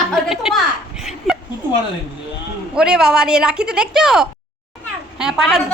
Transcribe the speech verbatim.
ওরে বাবা রে, রাখি তো দেখছো? হ্যাঁ পাটা